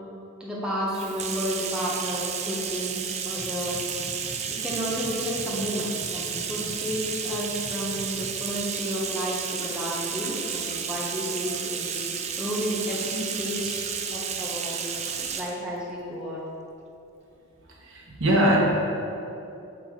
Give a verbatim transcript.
to the past, remember the partner, good things, or the, it can also reset the mood. Like food takes us from the first day of life to the last day, and quietly takes a role in every stage of our life as we go on. Yeah,